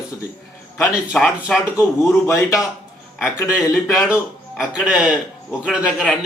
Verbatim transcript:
వస్తుంది. కానీ షార్ట్ షార్ట్కు ఊరు బయట అక్కడే వెళ్ళిపోయాడు, అక్కడే ఒకరి దగ్గర అన్ని